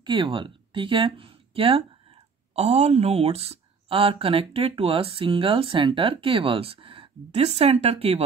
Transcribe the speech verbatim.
केवल, ठीक है क्या, all nodes are connected to a single centre cables, this centre cable